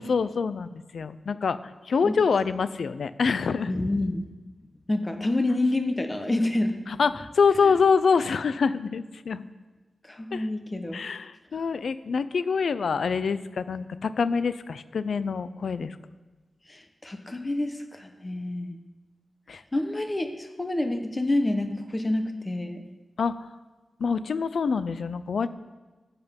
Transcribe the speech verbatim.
そうそうなんですよ。なんか表情ありますよね。うん。なんかたまに人間みたいだなみたいな。あ、そうそうそうそうそうなんですよ。可愛いけど。そう、え、鳴き声はあれですか、なんか高めですか、低めの声ですか？高めですかね。あんまりそこまでめっちゃニャーニャー鳴く子じゃなくて、あ、まあうちもそうなんですよ。なんかわ